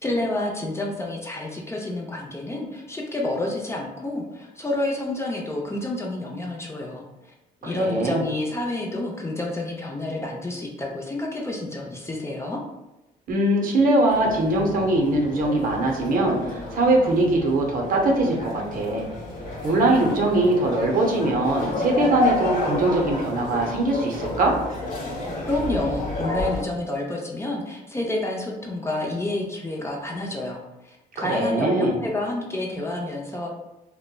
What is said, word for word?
신뢰와 진정성이 잘 지켜지는 관계는 쉽게 멀어지지 않고 서로의 성장에도 긍정적인 영향을 줘요. 이런 그래. 우정이 사회에도 긍정적인 변화를 만들 수 있다고 생각해 보신 적 있으세요? 음, 신뢰와 진정성이 있는 우정이 많아지면 사회 분위기도 더 따뜻해질 것 같아. 온라인 우정이 더 넓어지면 세대 간에도 긍정적인 변화가 생길 수 있을까? 그럼요. 온라인 우정이 넓어지면 세대 간 소통과 이해의 기회가 많아져요. 다양한 그래. 연령대가 함께 대화하면서